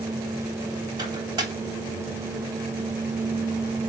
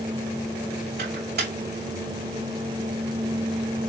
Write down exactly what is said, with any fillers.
(no speech)